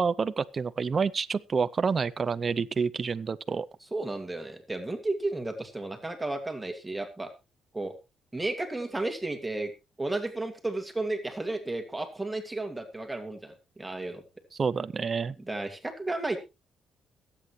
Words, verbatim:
上がるかっていうのがいまいちちょっとわからないからね、理系基準だと。そうなんだよね。いや、文系基準だとしてもなかなかわかんないし、やっぱ、こう、明確に試してみて、同じプロンプトぶち込んでみて、初めてこう、あ、こんなに違うんだってわかるもんじゃん。ああいうのって。そうだね。だから、比較がない